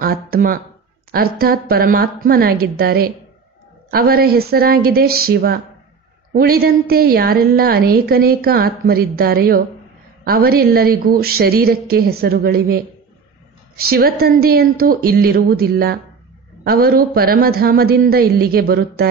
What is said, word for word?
ಆತ್ಮ ಅರ್ಥಾತ್ ಪರಮಾತ್ಮನಾಗಿದ್ದಾರೆ. ಅವರ ಹೆಸರಾಗಿದೆ ಶಿವ. ಉಳಿದಂತೆ ಯಾರೆಲ್ಲ ಅನೇಕನೇಕ ಆತ್ಮರಿದ್ದಾರೆಯೋ ಅವರೆಲ್ಲರಿಗೂ ಶರೀರಕ್ಕೆ ಹೆಸರುಗಳಿವೆ. ಶಿವತಂದೆಯಂತೂ ಇಲ್ಲಿರುವುದಿಲ್ಲ. ಅವರು ಪರಮಧಾಮದಿಂದ ಇಲ್ಲಿಗೆ ಬರುತ್ತಾರೆ.